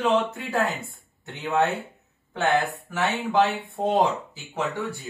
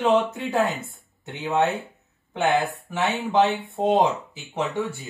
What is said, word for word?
three times three y plus nine by four equal to zero.